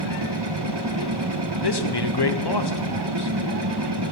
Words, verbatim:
This will be a great loss.